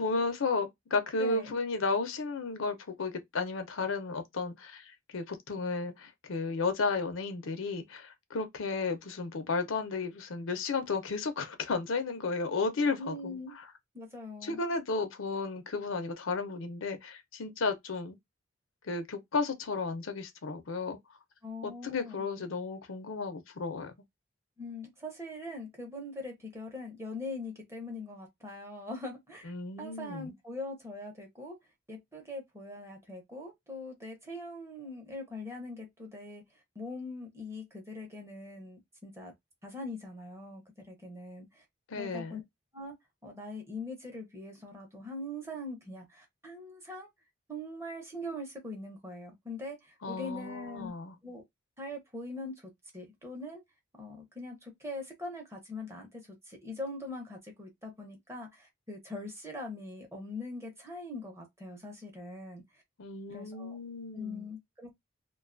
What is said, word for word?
보면서 그러니까 네. 그분이 나오시는 걸 보고 이게 아니면 다른 어떤 그 보통은 그 여자 연예인들이 그렇게 무슨 뭐 말도 안 되게 무슨 몇 시간 동안 계속 그렇게 앉아 있는 거예요, 어디를 봐도. 음 맞아요. 최근에도 본 그분 아니고 다른 분인데 진짜 좀 그 교과서처럼 앉아 계시더라고요. 어떻게 어. 그러는지 너무 궁금하고 부러워요. 음 사실은 그분들의 비결은 연예인이기 때문인 것 같아요. 항상 음. 보여져야 되고 예쁘게 보여야 되고 또 내 체형을 관리하는 게 또 내 몸이 그들에게는 진짜 자산이잖아요, 그들에게는. 그러다 네. 보니까 어 나의 이미지를 위해서라도 항상 그냥 항상 정말 신경을 쓰고 있는 거예요. 근데 우리는 아. 뭐 '잘 보이면 좋지.' 또는 어 '그냥 좋게 습관을 가지면 나한테 좋지.' 이 정도만 가지고 있다 보니까 그 절실함이 없는 게 차이인 것 같아요 사실은. 그래서 음. 음 그렇